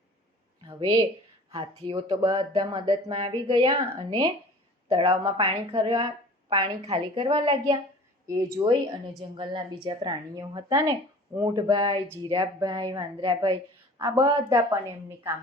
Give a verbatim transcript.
હવે હાથીઓ તો બધા મદદમાં આવી ગયા અને તળાવમાં પાણી ખરવા પાણી ખાલી કરવા લાગ્યા. એ જોઈ અને જંગલના બીજા પ્રાણીઓ હતા ને, ઊંટભાઈ, જીરાફભાઈ, વાંદરાભાઈ, આ બધા પણ એમની કામ